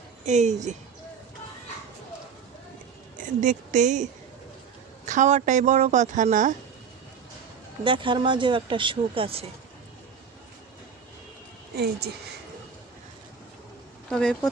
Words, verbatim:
এই যে দেখতেই খাওয়াটাই বড় কথা না, দেখার মাঝেও একটা সুখ আছে। এই যে তবে